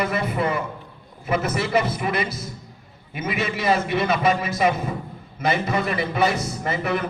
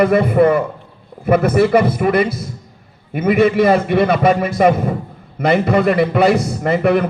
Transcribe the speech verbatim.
Of, uh, for the sake of students, immediately has given appointments of nine thousand employees, nine thousand